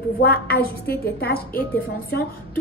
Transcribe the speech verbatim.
pouvoir ajuster tes tâches et tes fonctions tout